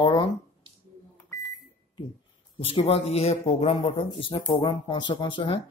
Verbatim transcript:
Power on to. उसके बाद ये है प्रोग्राम बटन, इसमें प्रोग्राम कौन सा कौन सा है